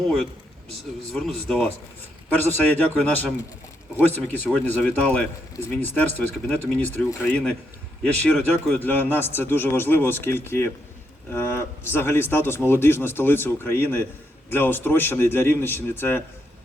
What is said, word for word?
Звернутися до вас. Перш за все, я дякую нашим гостям, які сьогодні завітали з міністерства, з Кабінету міністрів України. Я щиро дякую. Для нас це дуже важливо, оскільки е, взагалі статус молодіжної столиці України для Острощини і для Рівненщини – це